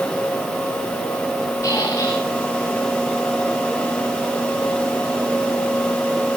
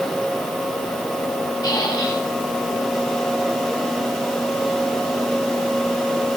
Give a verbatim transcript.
(no speech)